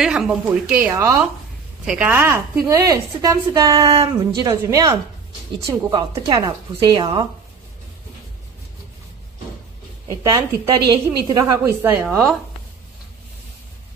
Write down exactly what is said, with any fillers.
한번 볼게요. 제가 등을 쓰담쓰담 문질러주면 이 친구가 어떻게 하나 보세요. 일단 뒷다리에 힘이 들어가고 있어요.